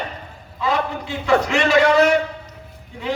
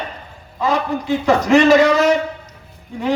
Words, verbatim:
आप उनकी तस्वीर लगावे,